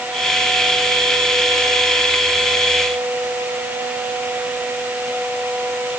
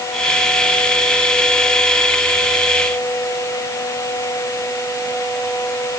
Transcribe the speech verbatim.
(no speech)